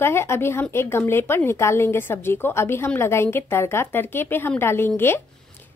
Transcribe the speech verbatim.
चुका है। अभी हम एक गमले पर निकाल लेंगे सब्जी को। अभी हम लगाएंगे तड़का। तड़के पे हम डालेंगे